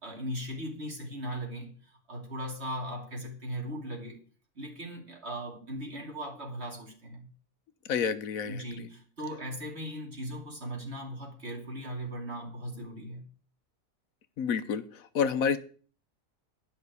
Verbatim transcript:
अ, initially उतनी सही ना लगें, अ, थोड़ा-सा आप कह सकते हैं रूड लगे, लेकिन अ, इन द एंड वो आपका भला सोचते हैं। I agree, I ji, agree. तो ऐसे में इन चीज़ों को समझना, बहुत केयरफुली आगे बढ़ना बहुत ज़रूरी है। बिल्कुल। और हमारी